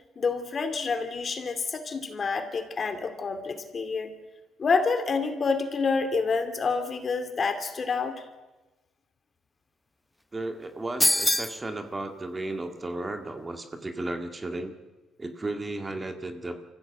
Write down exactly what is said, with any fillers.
Though French Revolution is such a dramatic and a complex period, were there any particular events or figures that stood out? There was a section about the Reign of Terror that was particularly chilling. It really highlighted the